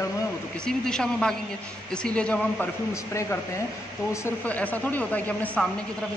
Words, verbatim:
है वो तो किसी भी दिशा में भागेंगे। इसीलिए जब हम परफ्यूम स्प्रे करते हैं तो सिर्फ ऐसा थोड़ी होता है कि हमने सामने की तरफ